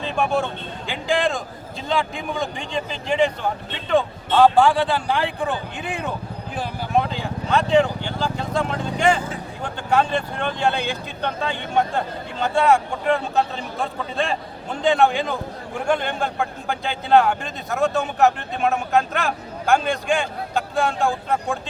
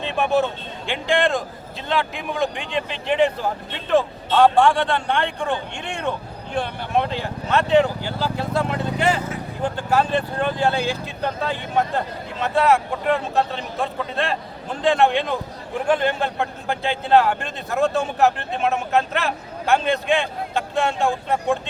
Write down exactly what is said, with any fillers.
ಬಾಬು ಅವರು ಎಂಟೈರ್ ಜಿಲ್ಲಾ ಟೀಮ್ಗಳು BJP JDS ಅದು ಬಿಟ್ಟು ಆ ಭಾಗದ ನಾಯಕರು ಹಿರಿಯರು ಮಾತೆಯರು ಎಲ್ಲ ಕೆಲಸ ಮಾಡಿದಕ್ಕೆ ಇವತ್ತು ಕಾಂಗ್ರೆಸ್ ವಿರೋಧಿ ಅಲೆ ಎಷ್ಟಿತ್ತು ಅಂತ ಈ ಮತ ಈ ಮತ ಕೊಟ್ಟಿರೋದ್ರ ಮುಖಾಂತರ ನಿಮ್ಗೆ ತೋರಿಸ್ಕೊಟ್ಟಿದೆ. ಮುಂದೆ ನಾವು ಏನು ಕುರುಗಲ್ ವೇಮಗಲ್ ಪಟ್ಟಣ ಪಂಚಾಯತಿನ ಅಭಿವೃದ್ಧಿ ಸರ್ವತೋಮುಖ ಅಭಿವೃದ್ಧಿ ಮಾಡೋ ಮುಖಾಂತರ ಕಾಂಗ್ರೆಸ್ಗೆ ತಕ್ಕದಂತ ಉತ್ತರ ಕೊಡ್ತೀವಿ.